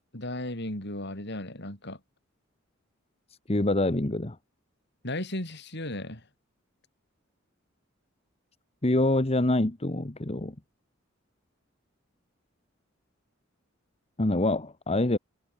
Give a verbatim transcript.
ダイビングはあれだよね。なんか、スキューバダイビングだ。ライセンス必要だよね。不要じゃないと思うけど、なんだ、わ、あれで